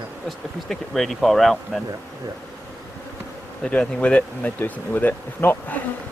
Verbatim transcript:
If we stick it really far out, and then yeah, yeah. they do anything with it, and they do something with it. If not,